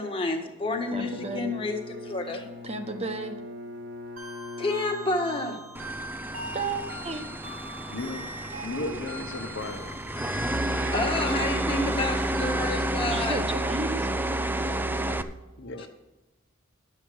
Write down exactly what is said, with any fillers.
Lions, born in Tampa Michigan, Bay. Raised in Florida. Tampa Bay. Tampa! You, you look nice in the Bible. Oh, how do you think about your uh,